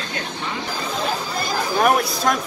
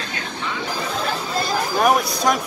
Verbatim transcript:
Now it's time